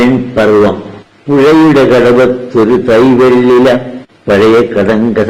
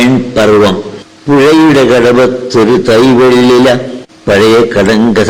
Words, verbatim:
പർവം പുഴയുടെ കടവത്തൊരു തൈവെള്ളില പഴയ കടങ്ക